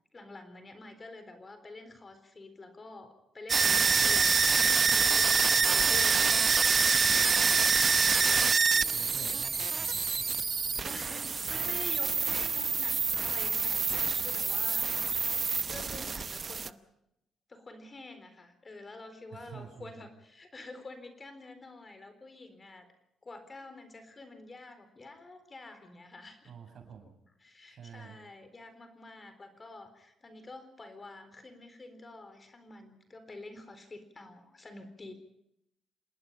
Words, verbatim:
หลัง ๆ มาเนี่ย มายก็เลยแบบว่าไปเล่น CrossFit แล้วก็ไปเล่น ไม่ได้ยก ไม่ได้ยกหนักอะไรขนาดนั้น คือแบบว่า ด้วยพื้นฐานเป็นคนแบบ เป็นคนแห้งอะค่ะ เออ แล้วเราคิดว่า เราควรแบบ เออ ควรมีกล้ามเนื้อหน่อย แล้วผู้หญิงอะ กว่าก้าวมันจะขึ้นมันยากแบบย๊ากยาก อย่างเงี้ยค่ะ อ๋อ ครับผม ใช่ ใช่ ยากมาก ๆ แล้วก็ตอนนี้ก็ปล่อยวาง ขึ้นไม่ขึ้นก็ช่างมัน ก็ไปเล่น CrossFit เอา สนุกดี